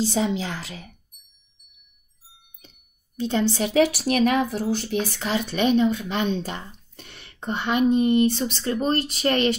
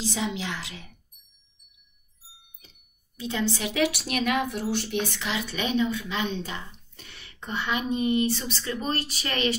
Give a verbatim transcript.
i zamiary. Witam serdecznie na wróżbie z kart Lenormanda. Kochani, subskrybujcie, jeśli